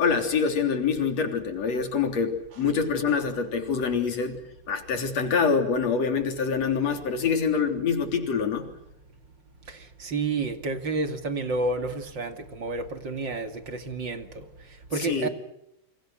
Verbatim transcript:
hola, sigo siendo el mismo intérprete, ¿no? Y es como que muchas personas hasta te juzgan y dicen, ah, te has estancado, bueno, obviamente estás ganando más, pero sigue siendo el mismo título, ¿no? Sí, creo que eso es también lo, lo frustrante, como ver oportunidades de crecimiento. Porque sí.